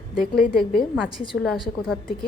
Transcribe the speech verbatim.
দেখলেই দেখবে মাছি চলে আসে কোথার থেকে।